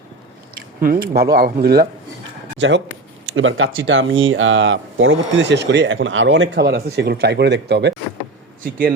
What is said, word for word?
হুম ভালো আলহামদুলিল্লাহ। যাই হোক, এবার কাচ্চিটা আমি পরবর্তীতে শেষ করি। এখন আরও অনেক খাবার আছে, সেগুলো ট্রাই করে দেখতে হবে। চিকেন